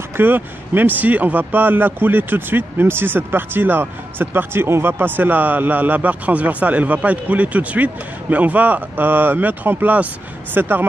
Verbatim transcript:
que même si on va pas la couler tout de suite, même si cette partie là, cette partie on va passer la, la, la barre transversale, elle va pas être coulée tout de suite, mais on va euh, mettre en place cette armature